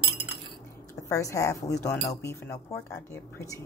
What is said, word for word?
The first half we was doing no beef and no pork. I did pretty